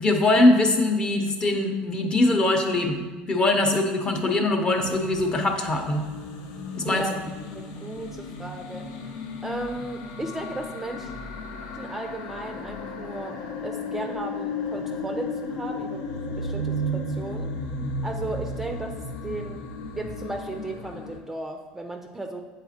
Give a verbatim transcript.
wir wollen wissen, wie es den, wie diese Leute leben. Wir wollen das irgendwie kontrollieren oder wollen das irgendwie so gehabt haben. Was meinst du? Eine gute Frage. Ähm, ich denke, dass Menschen allgemein einfach nur es gern haben, Kontrolle zu haben über bestimmte Situationen. Also ich denke, dass es den, jetzt zum Beispiel in dem Fall mit dem Dorf, wenn man die Person